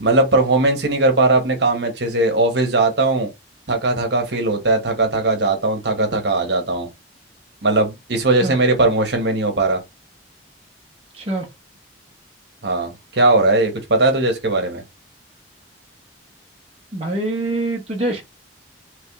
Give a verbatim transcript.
मतलब परफॉर्मेंस ही नहीं कर पा रहा अपने काम में अच्छे से। ऑफिस जाता हूँ, थका थका फील होता है, थका थका जाता हूँ, थका थका आ जाता हूँ। मतलब इस वजह से अच्छा। मेरे प्रमोशन में नहीं हो पा रहा। अच्छा। हाँ, क्या हो रहा है, ये कुछ पता है तुझे इसके बारे में? भाई तुझे